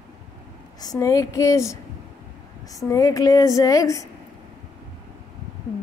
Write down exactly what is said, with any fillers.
Snake is snake lays eggs.